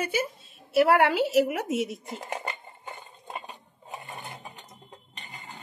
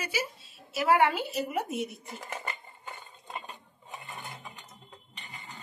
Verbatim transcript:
এবার আমি এগুলো দিয়ে দিচ্ছি।